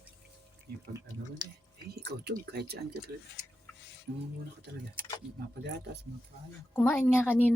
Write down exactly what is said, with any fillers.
Yung pag-agawa na eh. Eh, ikaw, Chong, kahit saan ka talaga. Namumuna ka talaga. Mapagatas, mapala. Kumain nga kanina.